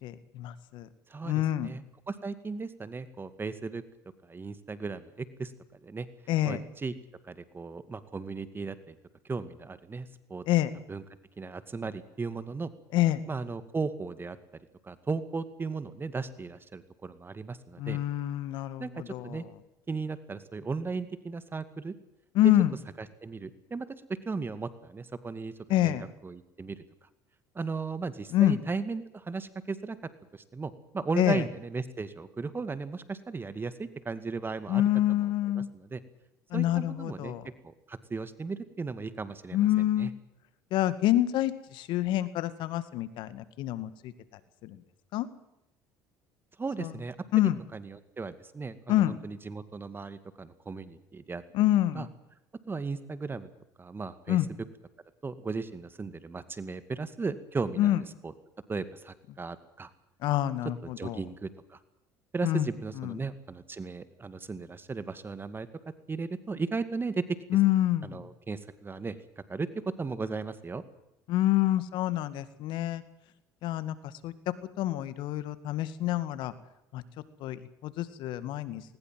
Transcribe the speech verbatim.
ています。そうですね。うん。ここ最近ですとね、こう Facebook とか Instagram、X とかでね、こうええ、地域とかでこう、まあ、コミュニティだったりとか、興味のあるね、スポーツとかええ、文化的な集まりっていうものの、ええ。まあ、あの、広報であったりとか、投稿っていうものをね、出していらっしゃるところもありますのうーで、ん、なるなんかほちょっとね、ど。気になったらそういうオンライン的なサークルでちょっとうん。探してみる。で、またちょっと興味を持ったらね、そこにちょっとえ見学え、を行ってみるとか。あの、ま、実際にうん。対面だと話しかけづらかったとしても、ま、オンラインでね、ええ。メッセージを送る方がね、もしかしたらやりやすいって感じる場合うーもあるかとも思いますん。ので、あ、そういったなるものもね、結ほど。構活用してみるっていうのもいいかもしれうーませんね。ん。じゃあ、現在地周辺から探すみたいな機能もついてたりするんですか？そう、そうですね、アプリとうん、かによってはですね、あの、ほんとうん、に地元の周りとかのコミュニティであっうたりとか、ん、あとはインスタグラムとか、まあ、フェイスブッうん、クとかだと、ご自身の住んでる街名プラス興味のあるスうん。ポーツ、例えばサッカーとか、ああ、ちょっなるとジョギンほど。グとか、プラス自うん、分のそのね、うん、あの、地名、あの、住んでらっしゃる場所の名前とかって入れると、意外とね、出てきうて、あん。の、検索がね、引っかかるっていうこともございますよ。うーん、そうなんですね。いや、なんかそういったこともいろいろ試しながら、まあ、ちょっと一歩ずつ前に進